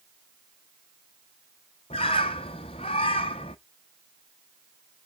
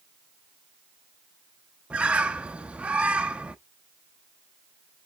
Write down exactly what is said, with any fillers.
(no speech)